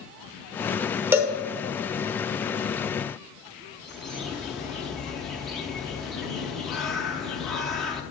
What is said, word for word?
(no speech)